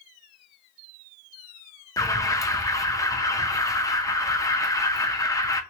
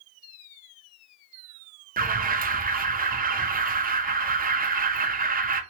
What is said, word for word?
(no speech)